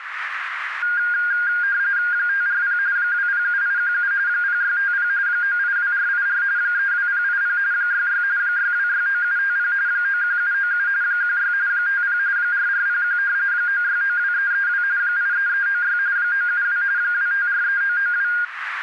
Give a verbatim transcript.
(no speech)